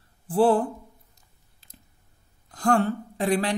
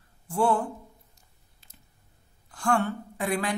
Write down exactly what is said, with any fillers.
वो हम रिमेन